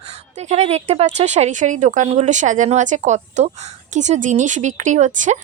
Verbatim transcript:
তো এখানে দেখতে পাচ্ছ সারি সারি দোকানগুলো সাজানো আছে, কত কিছু জিনিস বিক্রি হচ্ছে।